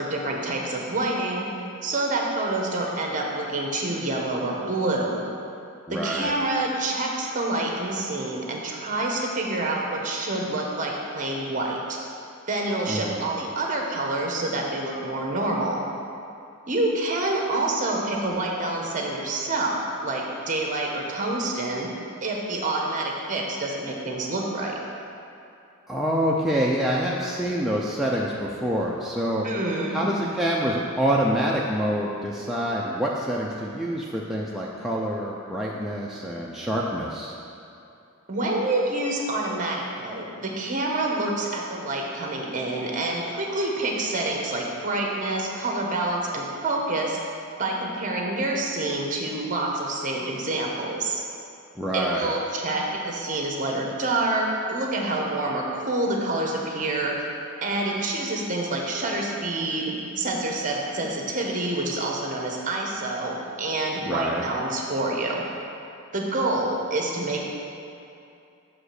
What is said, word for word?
different types of lighting so that photos don't end up looking too yellow or blue. The right. camera checks the light in the scene and tries to figure out what should look like plain white. Then it'll shift all the other colors so that they look more normal. You can also pick a white balance setting yourself, like daylight or tungsten, if the automatic fix doesn't make things look right. Okay, yeah, I have seen those settings before. So, how does the camera's automatic mode decide what settings to use for things like color, brightness, and sharpness? When you use automatic mode, the camera looks at the light coming in and quickly picks settings like brightness, color balance, and focus by comparing your scene to lots of saved examples. It Right. will check if the scene is light or dark, look at how warm or cool the colors appear, and it chooses things like shutter speed, sensor sen- sensitivity, which is also known as I S O, and white Right. balance for you. The goal is to make